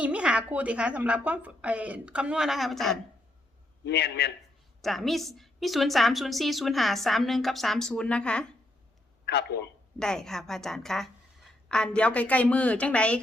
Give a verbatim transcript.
มีหาคู่ติคะสำหรับความคำนวณนะคะอาจารย์เมียนเมียนจ้ะมีมีศูนย์สามศูนย์สี่ศูนย์ห้าสามหนึ่งกับสามศูนย์นะคะครับผมได้ค่ะพระอาจารย์คะอ่านเดี๋ยวใกล้ๆมือจังได